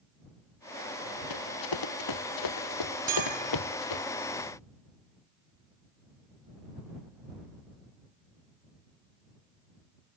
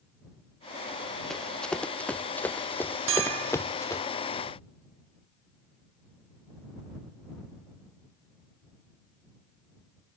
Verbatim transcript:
(no speech)